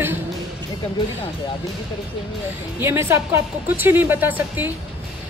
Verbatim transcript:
कमजोरी कहाँ से? दिल की तरफ से? ये मैं सबको आपको कुछ ही नहीं बता सकती।